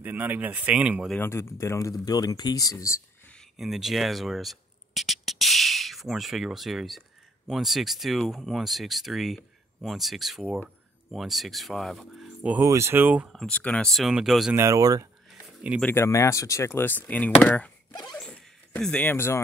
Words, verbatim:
they're not even a thing anymore. They don't do they don't do the building pieces in the Jazzwares four inch figural series. one six two, one six three, one six four, one six five. Well, who is who? I'm just gonna assume it goes in that order. Anybody got a master checklist anywhere? This is the Amazon